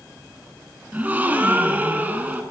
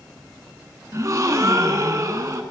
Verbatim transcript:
(no speech)